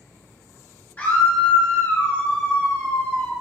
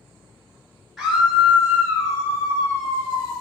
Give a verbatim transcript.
(no speech)